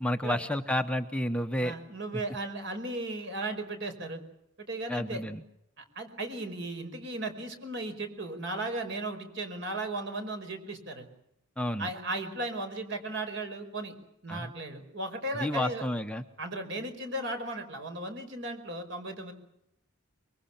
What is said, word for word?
మనకు ఇక్కడ వర్షాలు కారనానికి నువ్వే. ఆ! నువ్వే అన్ అన్నీ అలాంటివి పెట్టేస్తారు. పెట్టేయగానే అంతే. అదేనండి. అ అది అది ఇది ఇంతకీ ఈయన తీసుకున్న ఈ చెట్టు నాలాగా నేనొకటిచ్చాను. నాలాగా వంద మంది వంద చెట్లిస్తారు. అవును. ఆయ ఆ ఇంట్లో ఆయన వంద చెట్లు ఎక్కడ నాటగలడు? పోనీ ఆ! నాటలేడు. ఒకటైనా అది కనీసం వాస్తవమేగా. అందులో నేనిచ్చిందే నాటమనట్ల. వంద మందిచ్చిన దాంట్లో తొంభై తొమ్మిది